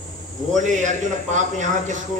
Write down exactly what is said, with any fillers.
बोले अर्जुन पाप यहाँ किसको